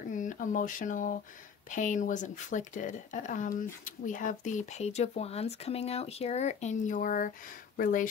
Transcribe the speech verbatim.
emotional pain was inflicted. Um, we have the Page of Wands coming out here in your relationship.